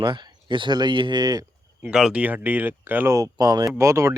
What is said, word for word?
ਨਾ, ਇਸ ਲਈ ਇਹ ਗਲ ਦੀ ਹੱਡੀ ਕਹਿ ਲਓ ਭਾਵੇਂ ਬਹੁਤ ਵੱਡੀ